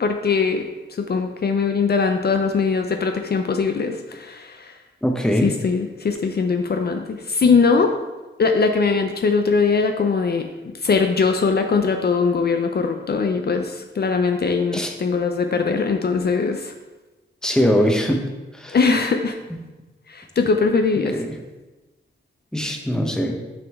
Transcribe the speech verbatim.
porque supongo que me brindarán todas las medidas de protección posibles. Ok. Si estoy, si estoy siendo informante. Si no, la, la que me habían dicho el otro día era como de ser yo sola contra todo un gobierno corrupto y pues claramente ahí tengo las de perder. Entonces, Sí, obvio. ¿tú qué preferirías? Ish, no sé.